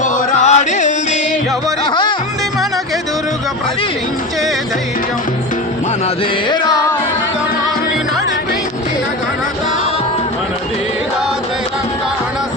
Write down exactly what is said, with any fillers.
పోరాడింది ఎవరి మనకెదురుగా ప్రశ్నించే ధైర్యం మనదేరా నడిపించిన ఘనత మనదేరా తెలంగాణ